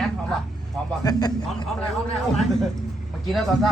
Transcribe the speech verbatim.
หอมบ่หอมบ่หอมหอมอะไรหอมอะไรหอมอะไรมากินแล้วตอนเช้า